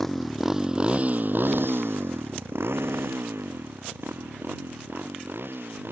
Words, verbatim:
(no speech)